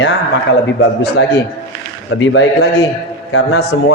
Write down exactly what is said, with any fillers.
ya, maka lebih bagus lagi, lebih baik lagi, karena semua